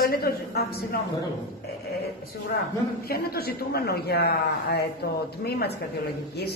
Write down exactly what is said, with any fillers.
Είναι το, α, συγγνώμη, ε, ε, σίγουρα. Ναι, ναι. Ποιο είναι το ζητούμενο για ε, το τμήμα της καρδιολογικής?